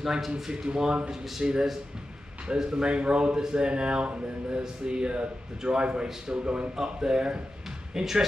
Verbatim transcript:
nineteen fifty-one, as you can see, there's there's the main road that's there now, and then there's the uh, the driveway still going up there. Interesting.